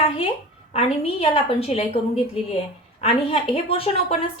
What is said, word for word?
आहे आणि मी याला पण शिलाई करून घेतलेली आहे आणि ह्या हे पोर्शन ओपनच